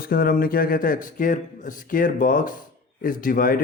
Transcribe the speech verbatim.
उसके अंदर हमने क्या कहता है, square square box is divided